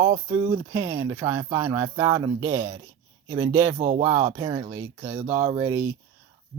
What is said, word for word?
all through the pen to try and find him. I found him dead. He'd been dead for a while, apparently, because it was already